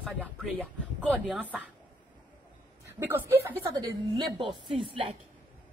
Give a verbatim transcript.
for their prayer. God the answer. Because if I start to labor since like